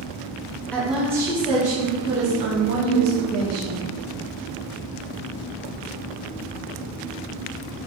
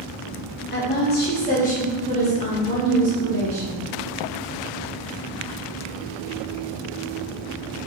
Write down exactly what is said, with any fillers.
At last she said she would put us on one year's probation.